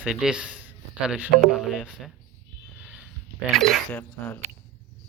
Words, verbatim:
dress collection ভালোই আছে, pant আছে আপনার